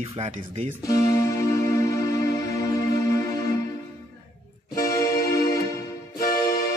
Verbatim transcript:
E flat is this.